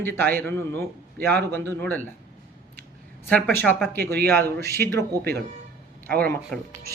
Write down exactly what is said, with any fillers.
ತಂದೆ ತಾಯರನ್ನು ಯಾರು ಬಂದು ನೋಡಲ್ಲ. ಸರ್ಪಶಾಪಕ್ಕೆ ಗುರಿಯಾದವರು ಶೀಘ್ರ ಕೋಪಿಗಳು, ಅವರ ಮಕ್ಕಳು